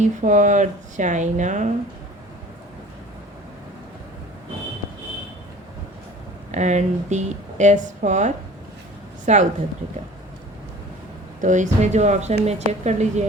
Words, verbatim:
C for China and D S for south Africa. तो इसमें जो ऑप्शन में चेक कर लीजिए